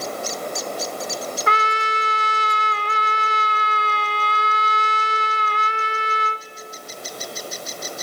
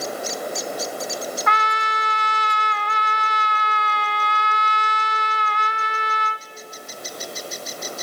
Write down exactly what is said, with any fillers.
(no speech)